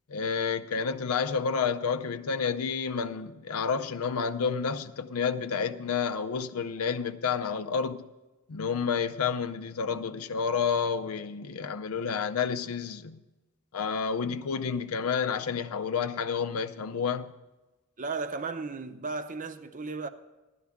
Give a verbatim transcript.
آه، الكائنات اللي عايشة بره على الكواكب التانية دي ما يعرفش إن هم عندهم نفس التقنيات بتاعتنا أو وصلوا للعلم بتاعنا على الأرض، إن هم يفهموا إن دي تردد إشارة ويعملوا لها أناليسيز ودي كودينج كمان عشان يحولوها لحاجة هم يفهموها. لا ده كمان بقى في ناس بتقول ايه بقى،